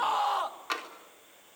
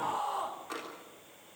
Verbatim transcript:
(no speech)